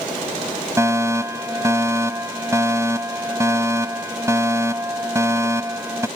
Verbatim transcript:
(no speech)